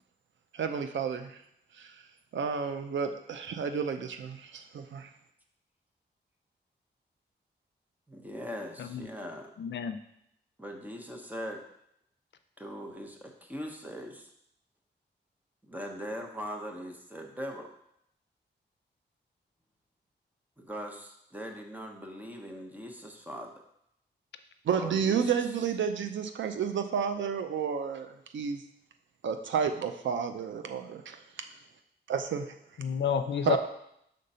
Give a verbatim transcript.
Heavenly Father. Um, but I do like this room so far. Yes, Um, yeah. Amen. But Jesus said to his accusers that their father is the devil because they did not believe in Jesus' Father But or do you guys Jesus. believe that Jesus Christ is the Father, or he's a type of Father, or that's a No, he's huh?